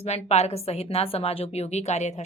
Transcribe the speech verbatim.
Park સહિતના સમાજ ઉપયોગી કાર્ય થશે।